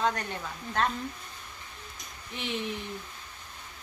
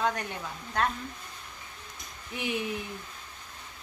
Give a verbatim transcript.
de levantar. Y